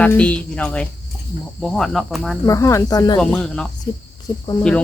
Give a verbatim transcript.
ราตรีพี่น้องเอ้ยบ่ฮอดเนาะประมาณบ่ฮอดตอนนั้นกว่ามื้อเนาะสิบ สิบกว่ามื้อ